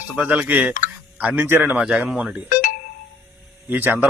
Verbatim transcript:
ప్రజలకి అందించారండి మా జగన్మోహన్ రెడ్డి. ఈ చంద్ర